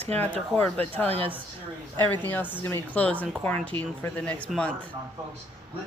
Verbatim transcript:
asking out to Horde, but telling us everything else is going to be closed and quarantined for the next month.